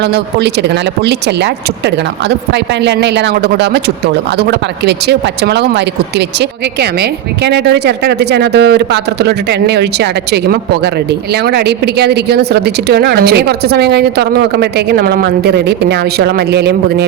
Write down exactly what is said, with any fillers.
ഒന്ന് പൊള്ളിച്ചെടുക്കണം, അല്ല പൊള്ളിച്ചല്ല ചുട്ടെടുക്കണം. അത് ഫ്രൈ പാനിൽ എണ്ണ ഇല്ലാതെ അങ്ങോട്ടും ഇങ്ങോട്ടും ആകുമ്പോൾ ചുട്ടോളും. അതും കൂടെ പറക്കി വെച്ച് പച്ചമുളകും വാരി കുത്തി വെച്ച് പുകയ്ക്കാമേ. വെക്കാനായിട്ട് ഒരു ചിരട്ട കത്തിച്ച് അതിനകത്ത് ഒരു പാത്രത്തിലോട്ടിട്ട് എണ്ണ ഒഴിച്ച് അടച്ചു വയ്ക്കുമ്പോൾ പുക റെഡി. എല്ലാം കൂടെ അടി പിടിക്കാതിരിക്കുമെന്ന് ശ്രദ്ധിച്ചിട്ട് വേണം അടച്ചു. കുറച്ച് സമയം കഴിഞ്ഞ് തുറന്ന് നോക്കുമ്പോഴത്തേക്കും നമ്മളെ മന്തി റെഡി. പിന്നെ ആവശ്യമുള്ള മല്ലിയിലയും പുതിന